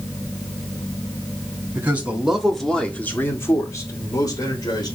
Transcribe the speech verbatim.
Because the love of life is reinforced in most energized